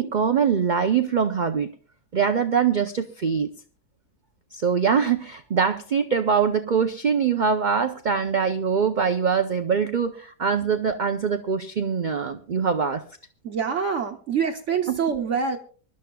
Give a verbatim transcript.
become a lifelong habit rather than just a phase. So, yeah, that's it about the question you have asked, and I hope I was able to answer the answer the question uh, you have asked. Yeah, you explained so well.